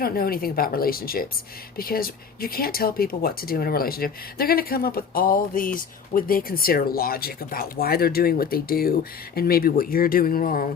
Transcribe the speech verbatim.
don't know anything about relationships, because you can't tell people what to do in a relationship. They're going to come up with all these, what they consider logic about why they're doing what they do and maybe what you're doing wrong.